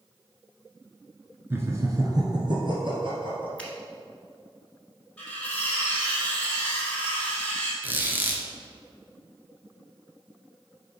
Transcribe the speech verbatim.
(no speech)